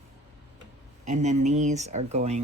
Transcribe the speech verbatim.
And then these are going